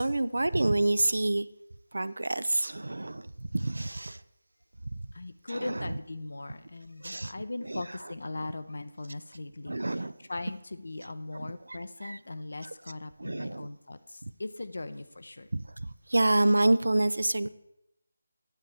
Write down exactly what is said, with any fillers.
So rewarding when you see progress. I couldn't agree more. And uh, I've been focusing a lot of mindfulness lately, trying to be a more present and less caught up in my own thoughts. It's a journey for sure. Yeah, mindfulness is a